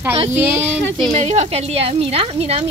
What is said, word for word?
Caliente. Así, así me dijo aquel día, mira, mira, mira.